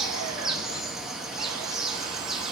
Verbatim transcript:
(no speech)